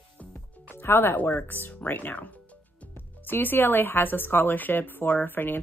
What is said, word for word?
how that works right now. So U C L A has a scholarship for financial